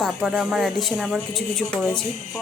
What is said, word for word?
তারপরে আমার অ্যাডিশন আবার কিছু কিছু করেছি।